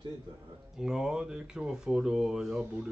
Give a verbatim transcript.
Inte? Ja, det är Crawford och jag bodde